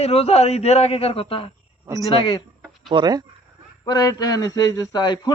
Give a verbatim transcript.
রোজার ঈদের আগেকার কথা, তিন দিন আগে। পরে পরে এটা নিছে যে চাই